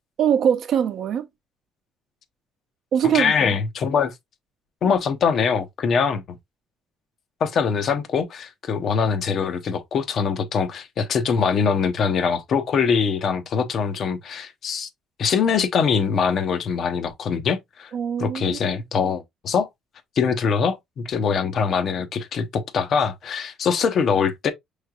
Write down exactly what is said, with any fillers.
어, 그거 어떻게 하는 거예요? 어떻게 하는 거예요? 그게 정말, 정말 간단해요. 그냥 파스타면을 삶고 그 원하는 재료를 이렇게 넣고 저는 보통 야채 좀 많이 넣는 편이라 막 브로콜리랑 버섯처럼 좀 씹- 씹는 식감이 많은 걸 좀 많이 넣거든요. 그렇게 어, 이제 넣어서 기름에 둘러서 이제 뭐 양파랑 마늘 이렇게 이렇게 볶다가 소스를 넣을 때